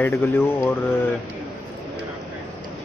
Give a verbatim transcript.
side glue और